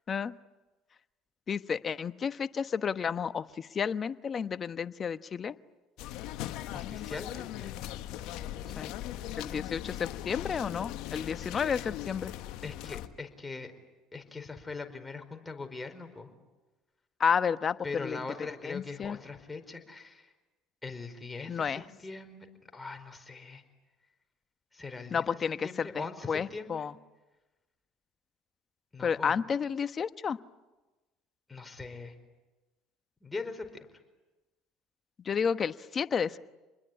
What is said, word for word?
¿Ah? Dice, ¿en qué fecha se proclamó oficialmente la independencia de Chile? ¿Oficial? ¿El dieciocho de septiembre o no? ¿El diecinueve de septiembre? Es que, es que, es que esa fue la primera junta de gobierno, po. Ah, ¿verdad? Pues, pero, pero la, la otra creo que es otra fecha. El diez no de septiembre. Es. Ah, no, no sé. ¿Será el No, pues tiene que ser después, po. No, ¿pero po. antes del dieciocho? No sé. diez de septiembre. Yo digo que el siete de septiembre.